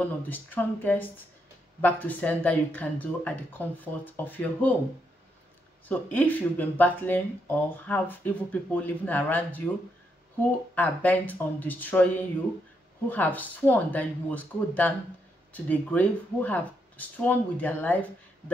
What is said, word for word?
one of the strongest back to sender you can do at the comfort of your home. So if you've been battling or have evil people living around you who are bent on destroying you, who have sworn that you must go down to the grave, who have sworn with their life